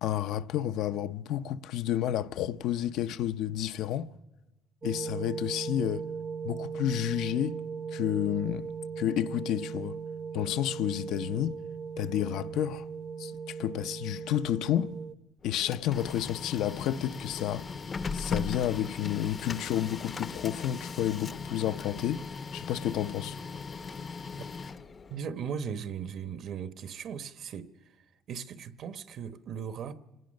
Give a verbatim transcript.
un rappeur va avoir beaucoup plus de mal à proposer quelque chose de différent et ça va être aussi euh, beaucoup plus jugé que, que écouté, tu vois. Dans le sens où aux États-Unis, t'as des rappeurs, tu peux passer du tout au tout et chacun va trouver son style. Après, peut-être que ça, ça vient avec une, une culture beaucoup plus profonde, tu vois, et beaucoup plus implantée. Je sais pas ce que t'en penses. Déjà, moi, j'ai j'ai une, j'ai une- j'ai une autre question aussi, c'est est-ce que tu penses que le rap